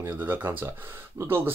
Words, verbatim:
do końca. No dolgo